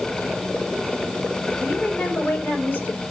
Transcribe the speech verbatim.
Do you remember waiting on Mister